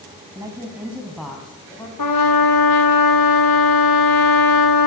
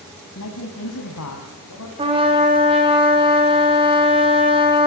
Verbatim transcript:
plug them into the box.